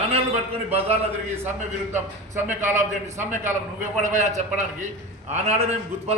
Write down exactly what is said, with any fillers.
బ్యానర్లు పట్టుకొని బజార్లో తిరిగి సమ్మె విరుద్ధం, సమ్మె కాలం చేయండి, సమ్మె కాలం నువ్వెప్పడమయ్యా చెప్పడానికి. ఆనాడు మేము గుత్పల